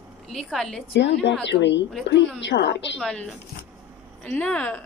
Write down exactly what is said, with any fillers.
ሊክ አለች ሁለቱንም ታውቁት ማለት ነው እና